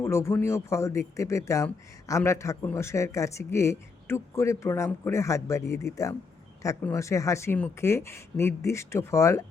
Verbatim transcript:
লোভনীয় ফল দেখতে পেতাম, আমরা ঠাকুরমশাইয়ের কাছে গিয়ে টুক করে প্রণাম করে হাত বাড়িয়ে দিতাম। ঠাকুরমশাই হাসি মুখে নির্দিষ্ট ফল